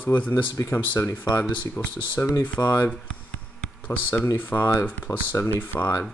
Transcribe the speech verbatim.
with, and this becomes seventy-five. This equals to seventy-five plus seventy-five plus seventy-five